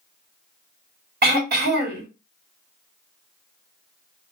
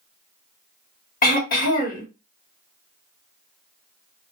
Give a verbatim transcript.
(no speech)